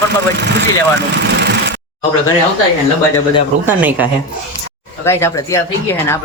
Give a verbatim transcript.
પૂછી લેવાનું. આપણે ઘરે આવતા ને લબાજા બધા આપણે ઉતાર નાખ્યા છે. તો ગાઈસ આપણે તૈયાર થઈ ગયા છે ને